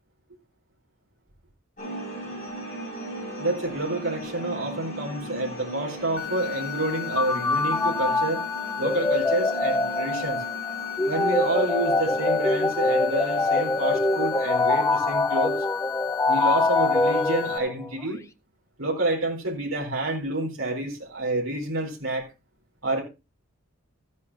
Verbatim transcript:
That's a global connection often comes at the cost of engrossing our unique culture, local cultures and traditions. When we all use the same brands and the same fast food and wear the same clothes, we lost our religion identity. Local items be the handloom saris, a regional snack, or